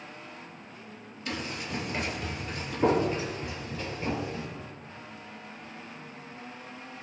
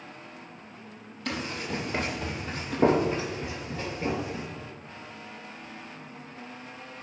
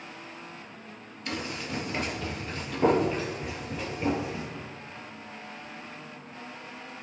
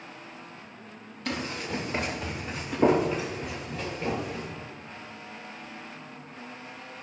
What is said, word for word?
(no speech)